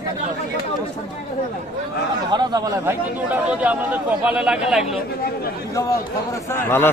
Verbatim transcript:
ধরা যাবে ভাই, কিন্তু ওটা যদি আমাদের কপালে লাগে লাগলো।